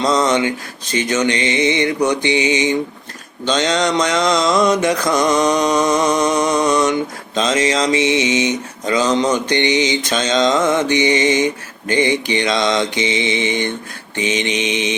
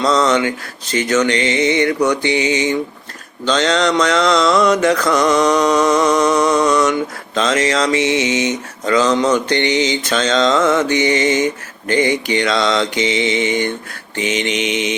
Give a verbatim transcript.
মান সৃজনের প্রতি দয়া মায়া দেখান, তারে আমি রহমতের ছায়া দিয়ে ডেকে রাখেন তিনি।